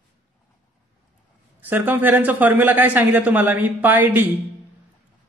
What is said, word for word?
सर्कम्फेरन्सचा formula काय सांगितलं तुम्हाला मी, पाय डी